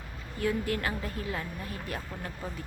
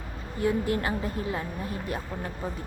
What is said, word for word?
Yun din ang dahilan na hindi ako nagpa-video.